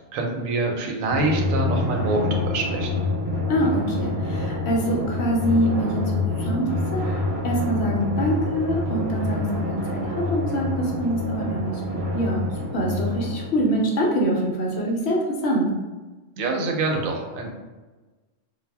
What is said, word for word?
Könnten wir vielleicht da noch mal morgen drüber sprechen? Ah, okay. Also quasi, wenn ich jetzt so zusammenfasse, erst mal sagen „Danke“ und dann sagen: „Es war ganz nett. Hallo“ und sagen, dass man das aber anders macht. Ja, super, ist doch richtig cool. Mensch, danke dir auf jeden Fall. Es war wirklich sehr interessant. Ja, sehr gerne doch. Ein